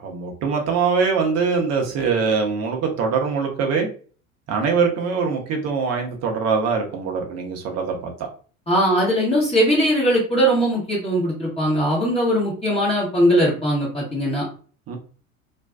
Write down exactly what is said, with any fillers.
ஒட்டுமொத்தமாவே வந்து இந்த சி முழுக்க தொடர் முழுக்கவே அனைவருக்குமே ஒரு முக்கியத்துவம் வாய்ந்த தொடரா தான் இருக்கும் போல இருக்கு. நீங்க சொல்றத பார்த்தா. ஆ அதுல இன்னும் செவிலியர்களுக்கு கூட ரொம்ப முக்கியத்துவம் குடுத்துருப்பாங்க. அவங்க ஒரு முக்கியமான பங்குல இருப்பாங்க பார்த்தீங்கன்னா. ம்.